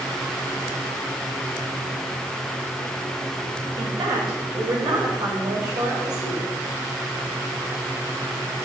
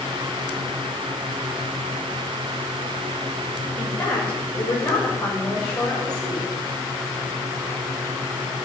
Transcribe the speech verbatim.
In fact, it was not a final choral suite.